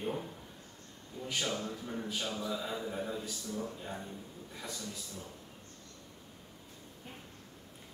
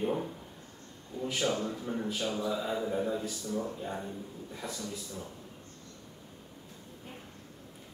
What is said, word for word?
اليوم، وان شاء الله نتمنى ان شاء الله هذا العلاج يستمر، يعني التحسن يستمر.